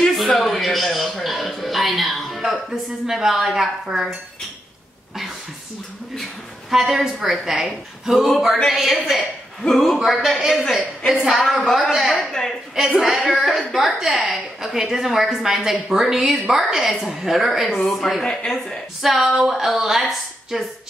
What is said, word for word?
She's so weird. I love her though too. I know. Oh, this is my ball I got for Heather's birthday. Who birthday is it? Who birthday is it? It's Heather's birthday. It's Heather's birthday. Okay, it doesn't work because mine's like Brittany's birthday. It's Heather. Who birthday is it? So let's just